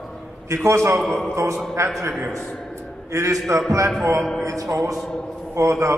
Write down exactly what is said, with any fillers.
Because of those attributes, it is the platform it holds for the